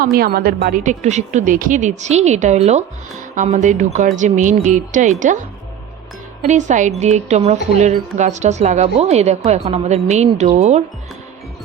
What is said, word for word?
আমি আমাদের বাড়িটা একটু একটু দেখিয়ে দিচ্ছি। এটা হলো আমাদের ঢোকার যে মেইন গেটটা এটা, আর এই সাইড দিয়ে একটু আমরা ফুলের গাছ টাছ লাগাবো। এই দেখো এখন আমাদের মেইন ডোর।